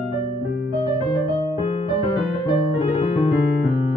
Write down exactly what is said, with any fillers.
(no speech)